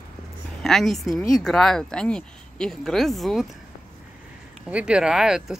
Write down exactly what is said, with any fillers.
Они с ними играют, они их грызут, выбирают тут.